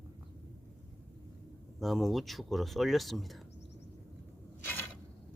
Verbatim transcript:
나무 우측으로 쏠렸습니다.